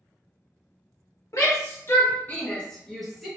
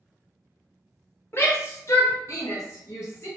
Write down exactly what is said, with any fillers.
Mister Penis, you see.